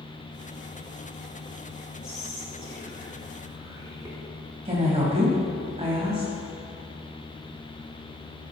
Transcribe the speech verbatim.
Can I help you? I asked.